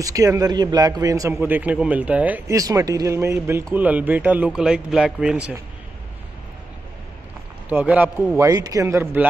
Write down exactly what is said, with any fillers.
उसके अंदर ये ब्लैक वेन्स हमको देखने को मिलता है। इस मटेरियल में ये बिल्कुल Alberta look like black veins है। तो अगर आपको वाइट के अंदर ब्लैक